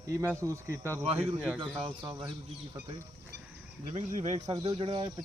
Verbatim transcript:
ਕੀ ਮਹਿਸੂਸ ਕੀਤਾ? ਵਾਹਿਗੁਰੂ ਜੀ ਕਾ ਖਾਲਸਾ ਵਾਹਿਗੁਰੂ ਜੀ ਕੀ ਫਤਿਹ। ਜਿਵੇਂ ਕਿ ਤੁਸੀਂ ਵੇਖ ਸਕਦੇ ਹੋ ਜਿਹੜਾ